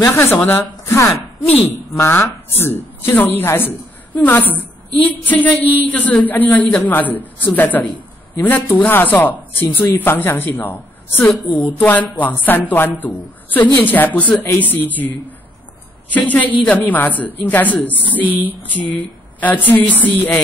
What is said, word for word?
我们要看什么呢？看密码子，先从一开始。密码子一圈圈一就是安定算一的密码子，是不是在这里？你们在读它的时候，请注意方向性哦，是五端往三端读，所以念起来不是 A C G。圈圈一的密码子应该是 C G 呃 G C A。